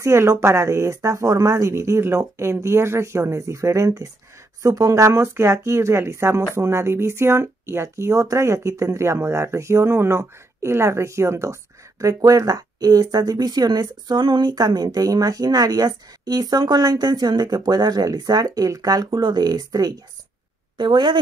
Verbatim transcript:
cielo para de esta forma dividirlo en diez regiones diferentes. Supongamos que aquí realizamos una división y aquí otra, y aquí tendríamos la región uno y la región dos. Recuerda, estas divisiones son únicamente imaginarias y son con la intención de que puedas realizar el cálculo de estrellas. Te voy a